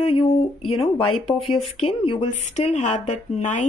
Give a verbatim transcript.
you you know wipe off your skin, you will still have that nice